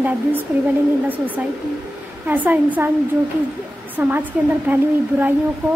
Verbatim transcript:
That is prevailing in the society. ऐसा इंसान जो कि समाज के अंदर फैली हुई बुराइयों को